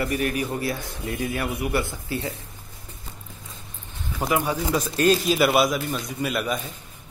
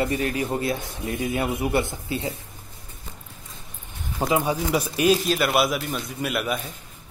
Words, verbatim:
अभी रेडी हो गया, लेडीज यहाँ वुजू कर सकती है। मोहतरम हाज़रीन, बस एक ये दरवाज़ा भी मस्जिद में लगा है,